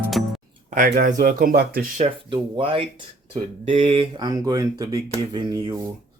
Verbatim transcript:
Alright guys, welcome back to Chef Dwight. Today I'm going to be giving you